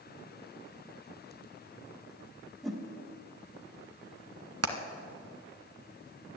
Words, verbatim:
(no speech)